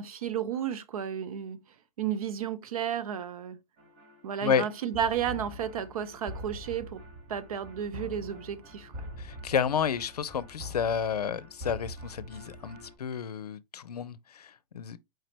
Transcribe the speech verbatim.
Un fil rouge quoi, u une vision claire, heu, voilà, Ouais. un fil d'Ariane en fait à quoi se raccrocher pour pas perdre de vue les objectifs, quoi. Clairement et je pense qu'en plus ça ça responsabilise un petit peu, heu, tout le monde. Z